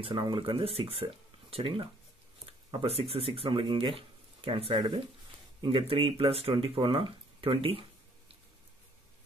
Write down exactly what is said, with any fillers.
நான் உங்களுக்கு வந்து சிக்ஸ் சரிங்களா அப்போ சிக்ஸ் சிக்ஸ் நம்மளுக்கு இங்கே கேன்சல் ஆகிடுது இங்கே த்ரீ ப்ளஸ் டுவெண்ட்டி ஃபோர்னா டுவெண்ட்டி